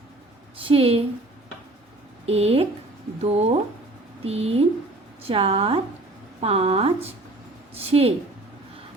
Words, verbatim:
छः, एक दो तीन चार पाँच छः।